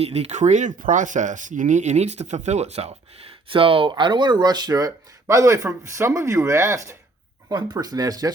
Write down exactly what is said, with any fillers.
The creative process, you need, it needs to fulfill itself. So I don't want to rush through it. By the way, from some of you have asked, one person asked yesterday,